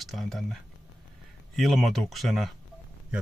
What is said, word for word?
tänne ilmoituksena. Ja